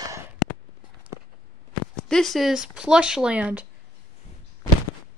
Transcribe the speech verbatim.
This is Plushland.